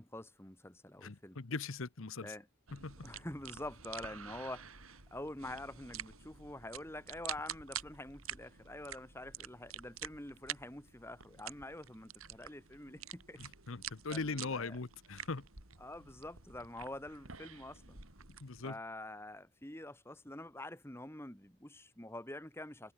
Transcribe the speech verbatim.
خالص في المسلسل أو الفيلم. ما تجيبش سيرة المسلسل. آآ بالضبط آه، لإن هو أول ما هيعرف إنك بتشوفه هيقول لك أيوه يا عم ده فلان هيموت في الآخر، أيوه ده مش عارف إيه اللي هي ده الفيلم اللي فلان هيموت فيه في آخره، يا عم أيوه طب ما أنت بتحرق لي الفيلم ليه؟ أنت بتقول لي ليه إن هو هيموت؟ آه بالضبط، طب ما هو ده الفيلم أصلًا. بالضبط. ففي أشخاص اللي أنا بابقى عارف إن هم ما بيبقوش ما هو بيعمل كده مش عشان